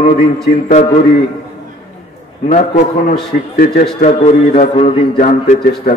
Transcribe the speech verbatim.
কোনোদিন চিন্তা করি না, কখনো শিখতে চেষ্টা করি না, কোনোদিন জানতে চেষ্টা